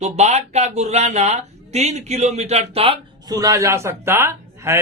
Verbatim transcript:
तो बाघ का गुर्राना तीन किलोमीटर तक सुना जा सकता है।